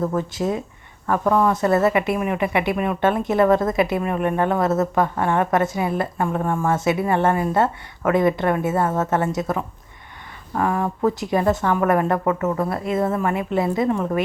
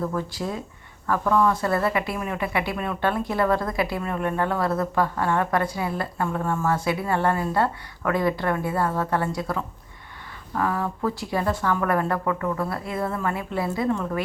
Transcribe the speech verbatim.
போச்சு. அப்புறம் சில இதை கட்டிங் பண்ணி விட்டேன். கட்டி பண்ணி விட்டாலும் கீழே வருது, கட்டி பண்ணி விடலைன்னாலும் வருதுப்பா. அதனால் பிரச்சனை இல்லை. நம்மளுக்கு நம்ம செடி நல்லா நின்றால் அப்படியே வெட்டுற வேண்டியது, அதுவாக தலைஞ்சிக்கிறோம். பூச்சிக்கு வேண்டாம் சாம்பலை வேண்டாம் போட்டு விடுங்க. இது வந்து மணி பிளான்ட்டு நம்மளுக்கு